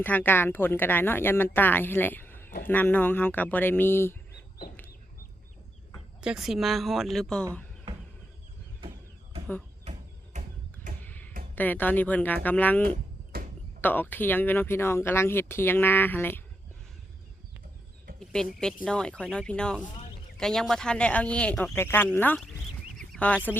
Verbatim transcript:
ทางการผลก็ได้เนาะยันมันตายแหละน้ำนองเฮากับบ่ได้มีจักสิมาฮอดหรือบ่แต่ตอนนี้เพิ่นก็กำลังตอกเทียงอยู่เนาะพี่น้องกำลังเฮ็ดเทียงนาอะไรเป็นเป็ดน้อยข่อยน้อยพี่น้องก็ยังบ่ทันได้เอาแยกออกแต่กันเนาะพอสบิ